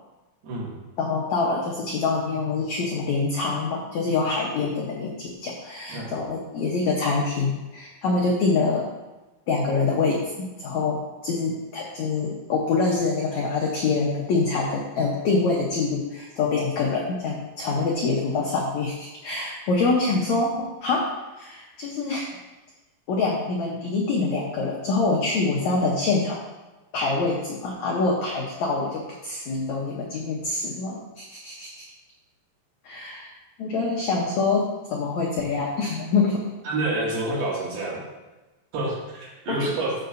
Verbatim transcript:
嗯。然后到了就是其中一天，我们是去什么镰仓嘛，就是有海边的那边尖叫，然后也是一个餐厅，他们就订了两个人的位置，然后就是他就是我不认识的那个朋友，他就贴了那个订餐的呃定位的记录，都两个人这样传那个截图到上面，我就想说哈，就是我两你们已经订了两个人，之后我去我是要等现场排位置嘛，啊如果排不到我就不吃，等你们进去吃嘛。我就想说怎么会这样？真的，怎么会搞成这样？如果